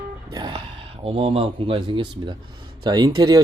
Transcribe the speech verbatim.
야, 어마어마한 공간이 생겼습니다. 자, 인테리어